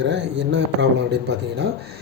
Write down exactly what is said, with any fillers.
என்ன ப்ராப்ளம் அப்படின்னு பார்த்தீங்கன்னா,